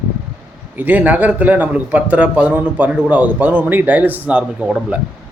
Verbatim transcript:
இதே நகரத்தில் நம்மளுக்கு பத்தரை பதினொன்று பன்னெண்டு கூட ஆகுது. பதினொன்று மணிக்கு டயாலிசிஸ் ஆரம்பிக்கும் உடம்புல.